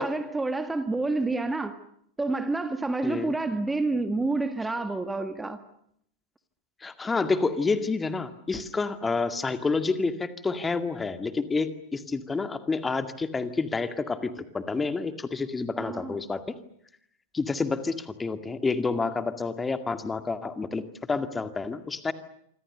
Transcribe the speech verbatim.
अगर थोड़ा सा बोल दिया ना, तो मतलब समझ लो पूरा दिन मूड खराब होगा उनका। हाँ, देखो ये चीज़ है ना, इसका अ, साइकोलॉजिकल इफ़ेक्ट तो है वो है, लेकिन एक इस चीज़ का ना अपने आज के टाइम की डाइट का काफ़ी फ़र्क पड़ता है। मैं ना एक छोटी-सी चीज़ बताना चाहता हूँ इस हाँ, बात पे, कि जैसे बच्चे छोटे होते हैं, एक दो माह का बच्चा होता है या पाँच माह का मतलब छोटा बच्चा होता है ना, उस टाइम